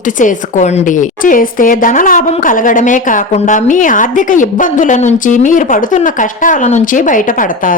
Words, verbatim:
చేసుకోండి. చేస్తే ధనలాభం కలగడమే కాకుండా మీ ఆర్థిక ఇబ్బందుల నుంచి, మీరు పడుతున్న కష్టాల నుంచి బయటపడతారు.